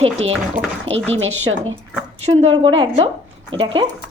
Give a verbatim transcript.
ফেটিয়ে নেব এই ডিমের সঙ্গে সুন্দর করে একদম এটাকে